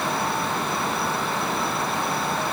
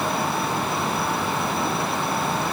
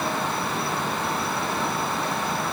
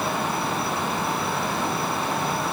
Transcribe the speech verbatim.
(no speech)